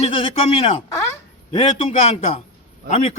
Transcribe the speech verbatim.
कमी ना हे तुमकां सांगता आमी